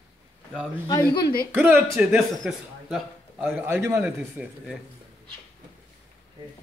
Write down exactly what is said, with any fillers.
야, 아 이건데? 그렇지, 됐어 됐어. 자, 알, 알기만 해 됐어요. 예.